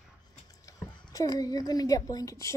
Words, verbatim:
Trevor, you're gonna get blanket shit.